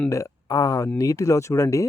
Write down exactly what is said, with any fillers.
and ఆ నీటిలో చూడండి